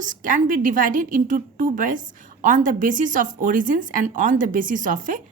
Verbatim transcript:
can be divided into two ways, on the basis of origins and on the basis of a